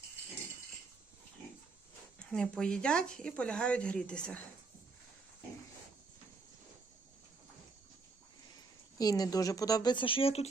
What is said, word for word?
Не поїдять і полягають грітися. Їй не дуже подобається, що я тут